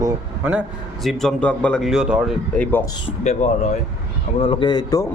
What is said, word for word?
হয়নে জীৱ জন্তু আঁকব লাগিলেও ধৰ এই বক্স ব্যৱহাৰ হয় আপোনালোকে এইটো